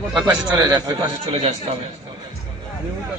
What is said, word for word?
ওই পাশে চলে যায়, ওই পাশে চলে আসতে হবে।